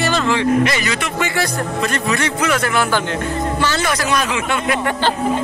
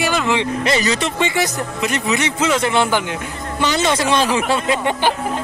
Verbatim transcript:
Eh, YouTube kuwi guys, beribu-ribu loh yang nonton ya. Manuk sing manggung.